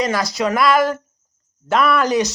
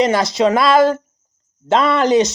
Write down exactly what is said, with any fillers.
nationale dans les